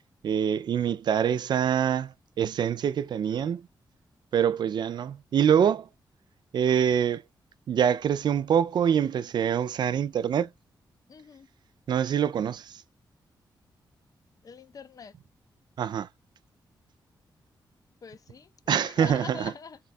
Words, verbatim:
eh, imitar esa esencia que tenían, pero pues ya no. Y luego eh, ya crecí un poco y empecé a usar internet. Ujú. No sé si lo conoces. El internet, Ajá. pues sí.